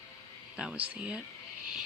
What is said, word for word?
That was the it.